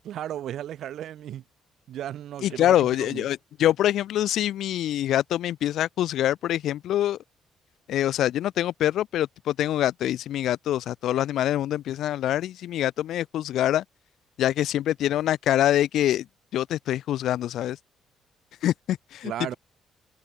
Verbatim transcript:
Claro, voy a alejarle de mí. Ya no Y quiero más claro, yo, yo- compromiso. yo, por ejemplo, si mi gato me empieza a juzgar, por ejemplo, eh, o sea, yo no tengo perro, pero tipo tengo gato. Y si mi gato, o sea, todos los animales del mundo empiezan a hablar, y si mi gato me juzgara, ya que siempre tiene una cara de que yo te estoy juzgando, ¿sabes? Claro.